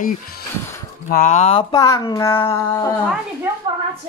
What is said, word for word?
好棒啊！爸爸，你不用帮他吃。